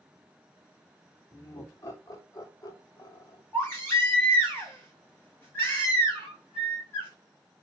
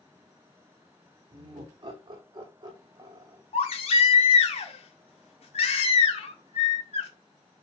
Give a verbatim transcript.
(no speech)